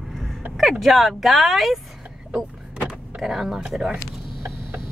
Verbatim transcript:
Good job, guys. Oh, gotta unlock the door.